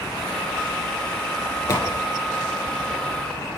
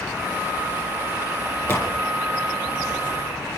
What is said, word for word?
(no speech)